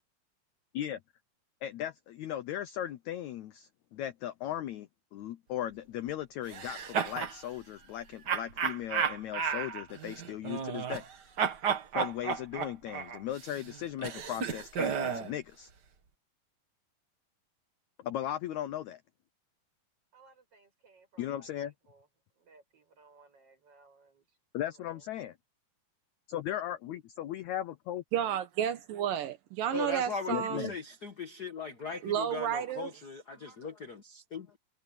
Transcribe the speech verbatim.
Yeah, and that's you know there are certain things that the army l- or the, the military got from black soldiers, black and black female and male soldiers that they still use to this day. Certain ways of doing things. The military decision making process came from some niggas, Uh, but a lot of people don't know that. A lot of things came You from know what I'm white saying? people that people don't want to acknowledge. But that's what I'm Mhm. saying. So there are we. So we have a culture. Y'all, guess what? Y'all No, know that's that why when people song, Yeah. say stupid shit like black people Low got no Riders? culture, I just look at them stupid.